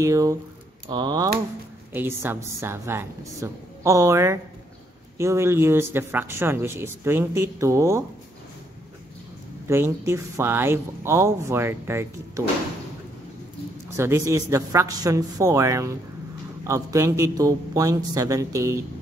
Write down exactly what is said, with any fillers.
value of a sub seven. So, or you will use the fraction, which is twenty-two, twenty-five over thirty-two. So this is the fraction form of twenty-two point seven eight